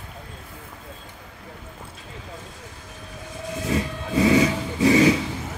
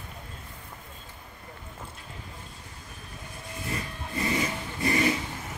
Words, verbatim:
(no speech)